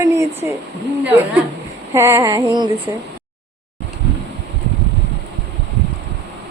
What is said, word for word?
নিয়েছে। হ্যাঁ হ্যাঁ হিং দিছে।